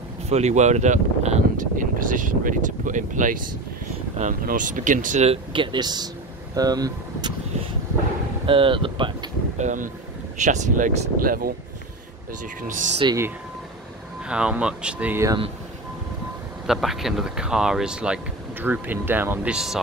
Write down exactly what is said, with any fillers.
fully welded up and in position, ready to put in place, um, and also begin to get this um, uh, the back um, chassis legs level. As you can see how much the um, the back end of the car is like drooping down on this side.